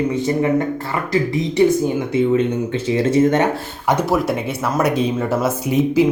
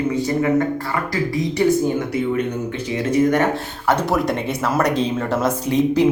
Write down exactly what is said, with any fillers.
Mission ഗണ്ണിൻ്റെ correct details ഞാൻ ഇന്നത്തെ വീഡിയോയിൽ നിങ്ങൾക്ക് ഷെയർ ചെയ്ത് തരാം. അതുപോലെ തന്നെ ഗൈസ് നമ്മുടെ ഗെയിമിലോട്ട് നമ്മളെ സ്ലീപ്പിംഗ്